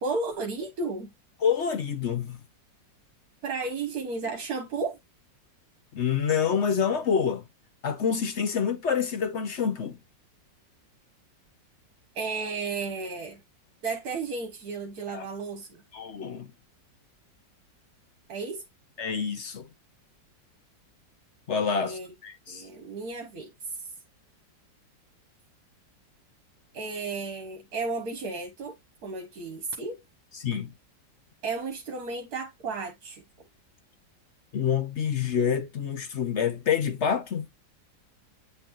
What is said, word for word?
Colorido? Colorido. Pra higienizar shampoo? Não, mas é uma boa. A consistência é muito parecida com a de shampoo. É... Detergente de, de lavar louça? Oh, É isso? é isso. Vai lá. sua É, vez. é minha vez. É, é um objeto, como eu disse. Sim. É um instrumento aquático. Um objeto, um instrumento. É pé de pato?